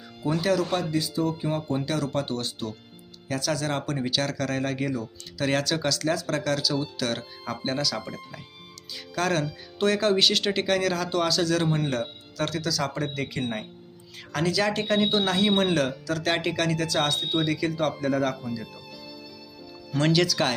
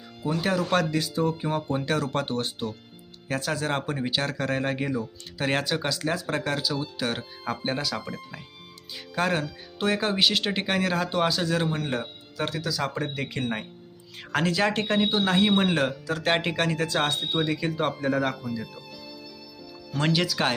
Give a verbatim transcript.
कोणत्या रूपात दिसतो किंवा कोणत्या रूपात वसतो याचा जर आपण विचार करायला गेलो तर याचं कसल्याच प्रकारचं उत्तर आपल्याला सापडत नाही. कारण तो एका विशिष्ट ठिकाणी राहतो असं जर म्हणलं तर तिथं सापडत देखील नाही, आणि ज्या ठिकाणी तो नाही म्हणलं तर त्या ठिकाणी त्याचं अस्तित्व देखील तो आपल्याला दाखवून देतो. म्हणजेच काय,